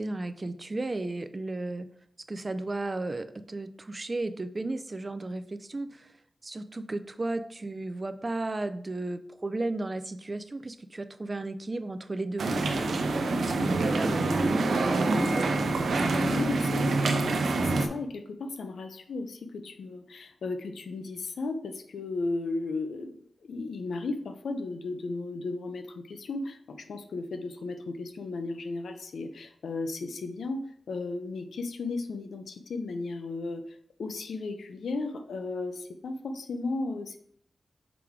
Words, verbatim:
dans laquelle tu es et le ce que ça doit, heu, te toucher et te peiner, ce genre de réflexion. Surtout que toi, tu vois pas de problème dans la situation puisque tu as trouvé un équilibre entre les deux. C'est c'est ça et quelque part ça me rassure aussi que tu me, heu, que tu me dises ça parce que, heu, il il m'arrive parfois de de de me de me remettre en question. Alors je pense que le fait de se remettre en question de manière générale c'est, heu, c'est c'est bien, heu, mais questionner son identité de manière, heu, aussi régulière, heu, c'est pas forcément, heu,